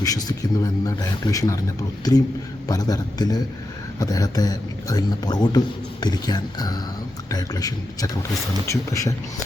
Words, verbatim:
വിശ്വസിക്കുന്നുവെന്ന് Diocletian അറിഞ്ഞപ്പോൾ ഒത്തിരിയും പലതരത്തിൽ അദ്ദേഹത്തെ അതിൽ നിന്ന് പുറകോട്ട് തിരിക്കാൻ ഡയക്ലീഷ്യൻ ചക്രവർത്തി ശ്രമിച്ചു. പക്ഷേ